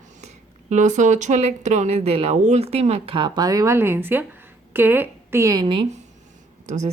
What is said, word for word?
los ocho electrones de la última capa de valencia que tiene, entonces